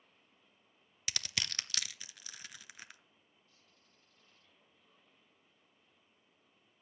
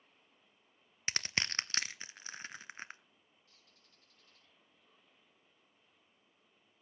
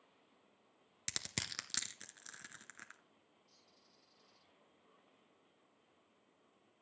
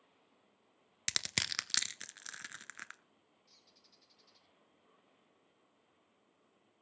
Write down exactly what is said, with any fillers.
(no speech)